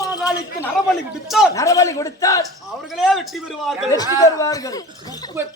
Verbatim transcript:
நாளைக்கு நரபலி கொடுத்தால் நரபலி கொடுத்தால் அவர்களே வெற்றி பெறுவார்கள் வெற்றி பெறுவார்கள்